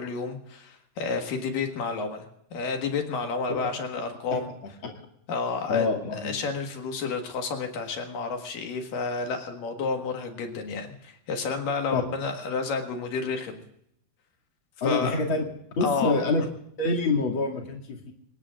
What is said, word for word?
اليوم آه، في ديبيت مع العملاء، آه، ديبيت مع العملاء بقى عشان الارقام، اه اه عشان الفلوس اللي اتخصمت، عشان ما اعرفش ايه. فلا الموضوع مرهق جدا يعني. يا سلام بقى لو اه ربنا رزقك بمدير رخم. ف اه دي حاجة تانية. بص، اه انا بالنسبة لي الموضوع ما كانش فيه